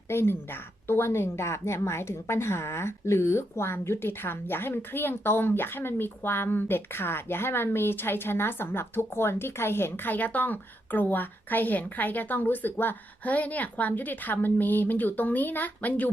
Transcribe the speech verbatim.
ได้หนึ่งดาบตัวหนึ่งดาบเนี่ยหมายถึงปัญหาหรือความยุติธรรมอยากให้มันเครี่ยงตรงอยากให้มันมีความเด็ดขาดอยากให้มันมีชัยชนะสำหรับทุกคนที่ใครเห็นใครก็ต้องกลัวใครเห็นใครก็ต้องรู้สึกว่าเฮ้ยเนี่ยความยุติธรรมมันมีมันอยู่ตรงนี้นะมันอยู่